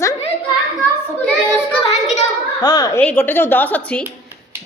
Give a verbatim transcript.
ହଁ ଏଇ ଗୋଟେ ଯୋଉ ଦଶ ଅଛି